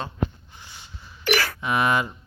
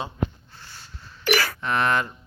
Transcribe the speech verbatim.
আর